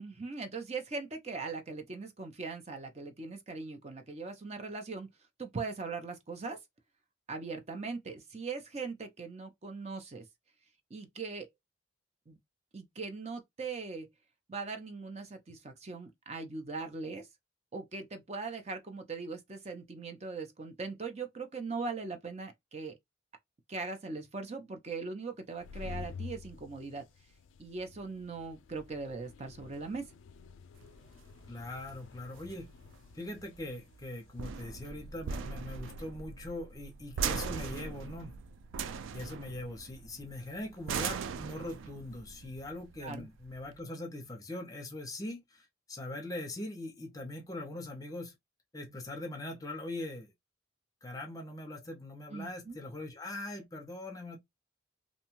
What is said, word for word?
Ujú, entonces, si es gente que a la que le tienes confianza, a la que le tienes cariño y con la que llevas una relación, tú puedes hablar las cosas abiertamente. Si es gente que no conoces y que y que no te va a dar ninguna satisfacción ayudarles, o que te pueda dejar, como te digo, este sentimiento de descontento, yo creo que no vale la pena que que hagas el esfuerzo, porque lo único que te va a crear a ti es incomodidad, y eso no creo que debe de estar sobre la mesa. Claro, claro. Oye, fíjate que que, como te decía ahorita, me me me gustó mucho y y que eso me llevo, ¿no? Y eso me llevo. Si si me genera incomodidad, no rotundo. Si algo que Claro. me va a causar satisfacción, eso es sí, saberle decir y y también con algunos amigos expresar de manera natural: "Oye, caramba, no me hablaste no me hablaste", Ujú. y a lo mejor he dicho: "Ay, perdóname".